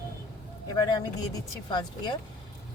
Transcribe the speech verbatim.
এবারে আমি দিয়ে দিচ্ছি ফার্স্ট গিয়ার।